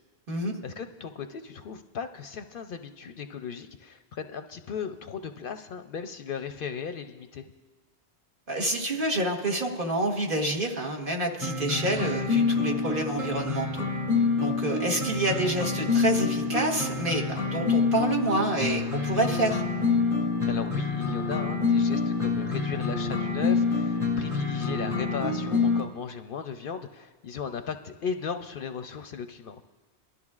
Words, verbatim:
Mmh mh. Est-ce que de ton côté, tu trouves pas que certaines habitudes écologiques prennent un petit peu trop de place, hein, même si leur effet réel est limité? Bah, si tu veux, j'ai l'impression qu'on a envie d'agir, hein, même à petite échelle, heu, vu tous les problèmes environnementaux. Donc, heu, est-ce qu'il y a des gestes très efficaces, mais bah, dont on parle moins et qu'on pourrait faire? Alors oui, il y en a, hein, des gestes comme réduire l'achat du neuf, privilégier la réparation ou encore manger moins de viande, ils ont un impact énorme sur les ressources et le climat.